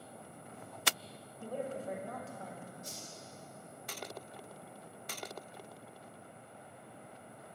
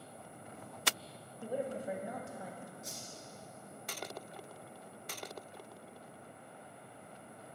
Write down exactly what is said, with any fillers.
He would have preferred not to find them.